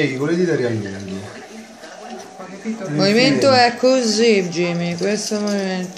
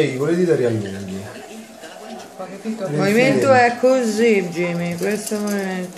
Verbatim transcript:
Quelli di Dario Agnelli. Il movimento è così, Jimmy, questo movimento.